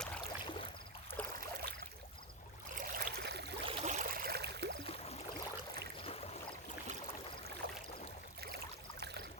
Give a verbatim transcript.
(no speech)